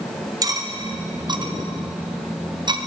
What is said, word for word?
(no speech)